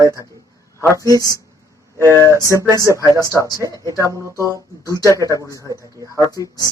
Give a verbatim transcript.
থাকে। Herpes simplex যে ভাইরাসটা আছে এটা মূলত দুইটা ক্যাটাগরির হয়ে থাকে। হার্পিস